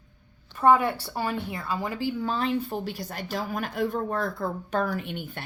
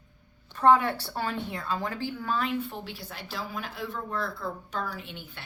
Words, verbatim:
products on here. I want to be mindful because I don't want to overwork or burn anything.